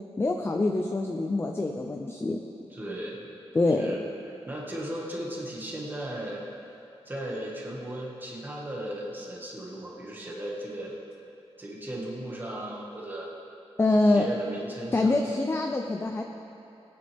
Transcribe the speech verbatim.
没有考虑的说是临摹这个问题。对，对。是。那就是说这个字体现在在全国其他的省市有用吗？比如写在这个这个建筑物上，或者企业的呃，名称感觉上。其他的可能还